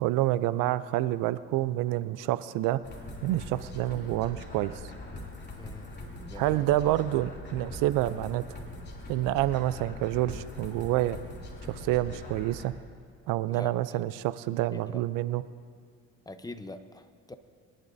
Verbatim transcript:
اقول لهم يا جماعه خلي بالكم من الشخص ده، ان الشخص ده من جواه مش كويس. هل ده برضو نحسبها معناتها ان انا مثلا كجورج من جوايا شخصيه مش كويسه، او ان انا لا مثلا الشخص ده مغلول منه؟ اكيد لا.